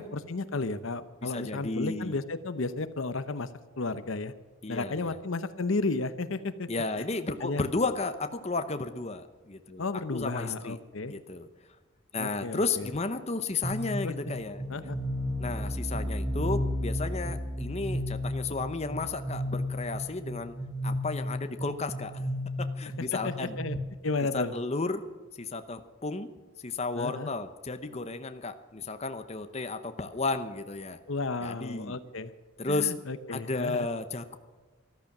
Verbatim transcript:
porsinya kali ya, Kak? Kalau Bisa misalkan jadi. beli kan biasanya tuh biasanya kalau orang kan masak sekeluarga ya. Nah, Iya Kakaknya iya. berarti masak sendiri ya? Ya ini berku Makanya berdua, Kak, aku keluarga berdua gitu, Oh aku sama berdua, istri oke. gitu. Nah Oke terus oke. gimana tuh sisanya Terus gitu, nih? Kak, ya. Heeh. Nah sisanya itu biasanya ini jatahnya suami yang masak, Kak, berkreasi dengan apa yang ada di kulkas, Kak. Misalkan Gimana sisa tuh? telur, sisa tepung, sisa Heeh. wortel, jadi gorengan, Kak, misalkan ote-ote atau bakwan gitu ya, Wow, jadi. oke. Terus Oke, ada heeh. jagung